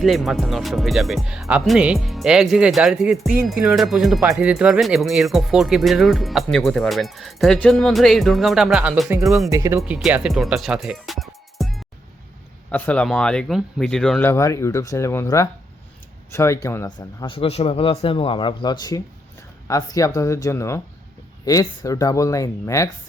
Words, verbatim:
মাথা নষ্ট হয়ে যাবে। আপনি এক জায়গায় দাঁড়িয়ে থেকে তিন কিলোমিটার পর্যন্ত পাঠিয়ে দিতে পারবেন এবং এরকম ফোর কে ভিডিও আপনিও করতে পারবেন। তাহলে চলুন বন্ধুরা এই ড্রোন ক্যামেরাটা আমরা আনবক্সিং করবো এবং দেখে দেবো কী কী আছে ড্রোনটার সাথে। আসসালামু আলাইকুম ভিডিও ড্রোন লাভার ইউটিউব চ্যানেলের বন্ধুরা, সবাই কেমন আছেন? আশা করি সবাই ভালো আছেন এবং আমরা ভালো আছি। আজকে আপনাদের জন্য এস ডাবল নাইন ম্যাক্স